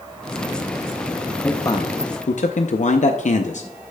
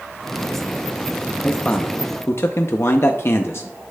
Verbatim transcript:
Hey, fine. Who took him to Wyandotte, Kansas?